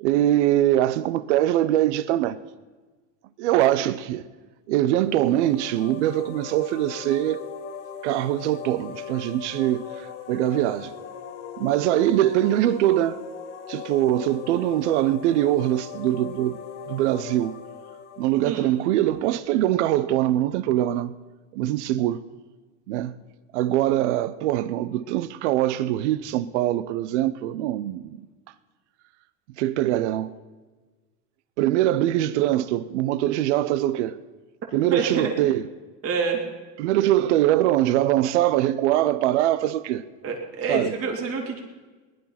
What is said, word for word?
e, assim como Tesla e B Y D também. Eu acho que, eventualmente, o Uber vai começar a oferecer carros autônomos para a gente pegar viagem. Mas aí depende de onde eu tô, né? Tipo, se eu tô no, sei lá, no interior do, do, do, do Brasil, num lugar tranquilo, eu posso pegar um carro autônomo, não tem problema não. É mais seguro, né? Agora, porra, do, do trânsito caótico do Rio de São Paulo, por exemplo, não, não fica pegaria não. Primeira briga de trânsito, o motorista já faz o quê? Primeiro tiroteio. É. Primeiro tiroteio, vai pra onde? Vai avançar, vai recuar, vai parar, faz o quê? É, você viu, você viu que